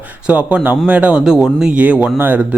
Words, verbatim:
so அப்போ நம்ம இடம் வந்து ஒன்று ஏ ஒன்றா இருந்து